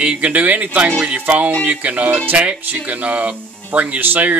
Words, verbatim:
You can do anything with your phone. You can uh, text, you can uh, bring your series.